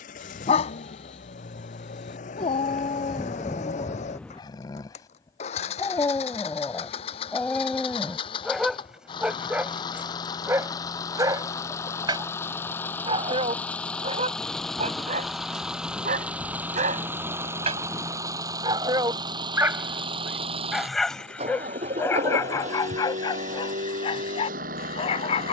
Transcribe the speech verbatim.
Help!